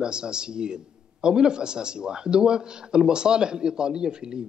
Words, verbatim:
الأساسيين أو ملف أساسي واحد هو المصالح الإيطالية في ليبيا.